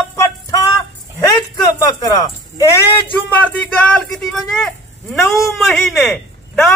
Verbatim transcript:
पट्ठा एक बकरा ए जुमर दी गाल की वने नौ महीने